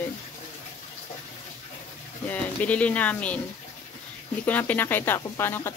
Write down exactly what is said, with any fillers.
Yan, binili namin. Hindi ko na pinakita kung paano kat